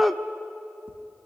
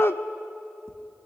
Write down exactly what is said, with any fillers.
(no speech)